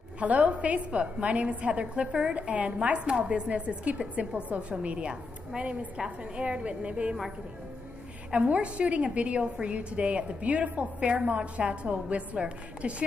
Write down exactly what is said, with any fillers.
Hello, Facebook. My name is Heather Clifford, and my small business is Keep It Simple Social Media. My name is Catherine Aird with Neve Marketing. And we're shooting a video for you today at the beautiful Fairmont Chateau Whistler to share